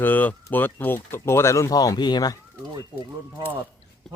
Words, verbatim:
คือปลูกปลูกปลูกแต่รุ่นพ่อของพี่ใช่ไหมโอ้ยปลูกรุ่นพ่อ